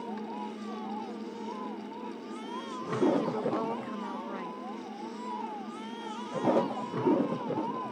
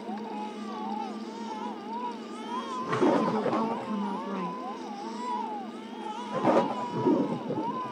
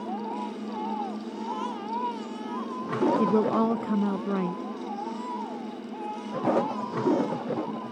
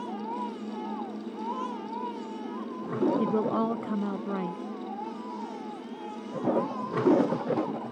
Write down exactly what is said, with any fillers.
It will all come out right.